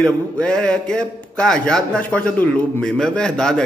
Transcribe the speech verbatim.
É que é cajado nas costas do lobo mesmo, é verdade.